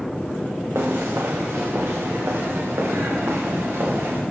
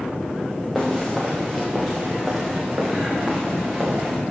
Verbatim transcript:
(no speech)